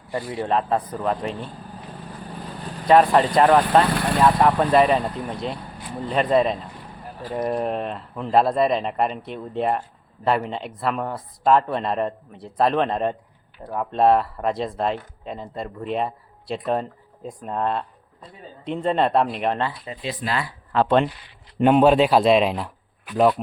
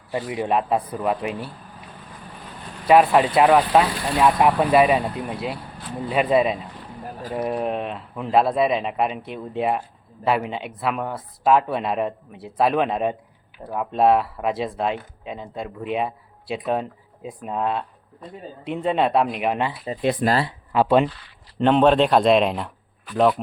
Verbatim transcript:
तर व्हिडिओला आताच सुरुवात वहिनी चार साडेचार वाजता आणि आता आपण जायला आहे ना ती म्हणजे मुल्हेर जायला आहे ना तर हुंडाला जायला आहे ना कारण की उद्या दहावीना एक्झाम स्टार्ट होणार आहेत म्हणजे चालू होणार आहेत तर आपला राजेश भाई त्यानंतर भुरिया चेतन तेच ना तीन जण आहेत आमनी गाव ना तर तेच ना आपण नंबर देखा जायला आहे ना ब्लॉक